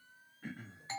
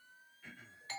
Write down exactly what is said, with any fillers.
(no speech)